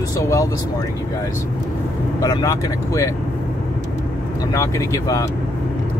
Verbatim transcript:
So well this morning, you guys, but I'm not gonna quit. I'm not gonna give up.